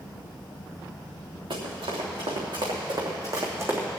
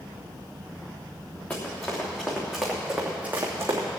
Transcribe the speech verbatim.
(no speech)